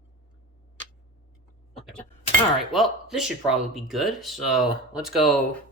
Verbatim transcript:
Alright, well, this should probably be good, so let's go